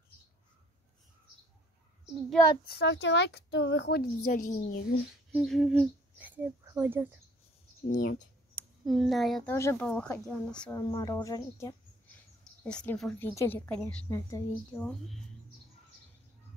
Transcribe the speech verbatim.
Ребят, ставьте лайк, кто выходит за линию. Все выходят. Нет. Да, я тоже повыходила на своем мороженке. Если вы видели, конечно, это видео.